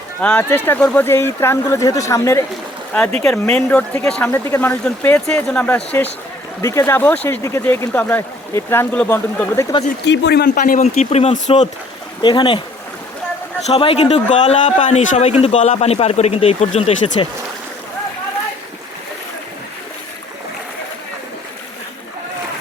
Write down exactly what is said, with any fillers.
চেষ্টা করব যে এই ত্রাণগুলো যেহেতু সামনের দিকের মেন রোড থেকে সামনের দিকের মানুষজন পেয়েছে, এজন্য আমরা শেষ দিকে যাব, শেষ দিকে যেয়ে কিন্তু আমরা এই ত্রাণগুলো বন্টন করবো। দেখতে পাচ্ছি কী পরিমাণ পানি এবং কী পরিমাণ স্রোত এখানে, সবাই কিন্তু গলা পানি সবাই কিন্তু গলা পানি পার করে কিন্তু এই পর্যন্ত এসেছে।